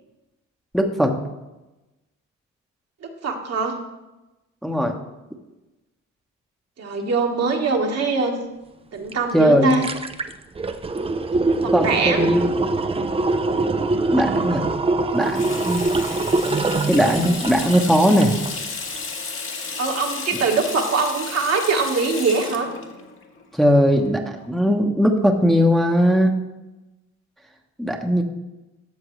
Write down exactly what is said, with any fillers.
Đức Phật. Đức Phật hả? Đúng rồi. Trời, vô mới vô mà thấy uh, tịnh tâm dữ ta. Phật, Phật đản. Đản à? Đản. Cái đản, đản với phó nè. Ờ, ông, cái từ Đức Phật của ông cũng khó chứ, ông nghĩ dễ hả? Trời, đản, Đức Phật nhiều mà. Đản